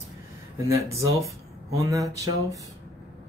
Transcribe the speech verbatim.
And that Zelf on that shelf